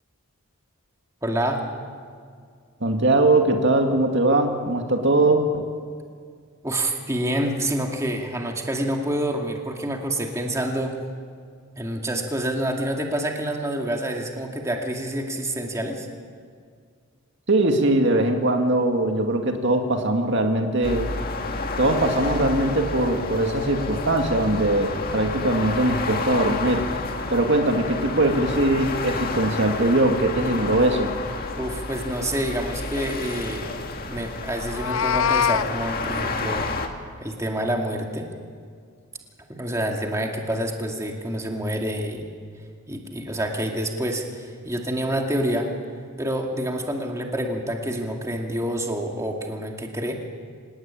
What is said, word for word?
Hola. Santiago, ¿qué tal? ¿Cómo te va? ¿Cómo está todo? Uf, bien, sino que anoche casi no pude dormir porque me acosté pensando en muchas cosas. ¿No? ¿A ti no te pasa que en las madrugadas a veces como que te da crisis existenciales? Sí, sí, de vez en cuando yo creo que todos pasamos realmente, todos pasamos realmente por, por esa circunstancia donde prácticamente nos cuesta dormir. Pero cuéntame, ¿qué tipo de crisis existencial te dio? ¿Qué te generó eso? Uf, pues no sé, digamos que eh, me- a veces yo me pongo a pensar como, por ejemplo, el tema de la muerte. O sea, el tema de qué pasa después de que uno se muere y, y, o sea, qué hay después. Y yo tenía una teoría, pero digamos cuando a uno le preguntan que si uno cree en Dios o, o que uno en qué cree.